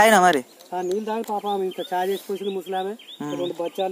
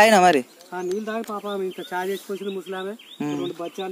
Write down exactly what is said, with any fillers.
है ना हमारे नील दागे पापा चाय मुसला में बच्चा